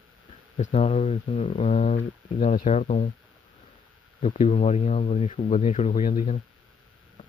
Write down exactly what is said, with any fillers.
ਇਸ ਨਾਲ ਲੁਧਿਆਣਾ ਸ਼ਹਿਰ ਤੋਂ ਜੋ ਕਿ ਬਿਮਾਰੀਆਂ ਵਧੀਆ ਵਧੀਆ ਸ਼ੁਰੂ ਹੋ ਜਾਂਦੀਆਂ ਹਨ।